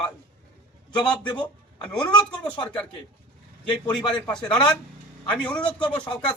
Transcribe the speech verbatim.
জবাব দেব। আমি অনুরোধ করব সরকারকে যে পরিবারের পাশে দাঁড়ান। আমি অনুরোধ করব সরকার